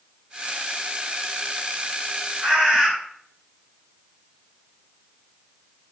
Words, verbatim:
(no speech)